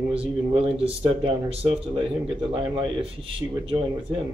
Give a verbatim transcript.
was even willing to step down herself to let him get the limelight if he, she would join with him.